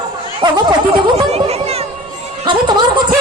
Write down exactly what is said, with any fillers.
ওগো পতি দেবতা আমি তোমার কাছে